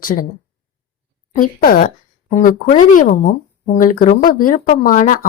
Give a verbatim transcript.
வச்சிடுங்க. இப்ப உங்க குலதெய்வமும் உங்களுக்கு ரொம்ப விருப்பமான